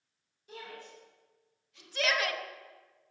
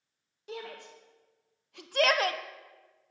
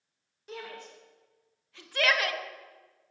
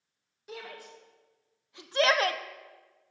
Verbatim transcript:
Damn it! Damn it!